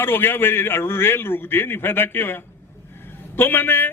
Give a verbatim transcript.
हो गया, रेल रुक दी, नहीं फायदा क्या होया। तो मैंने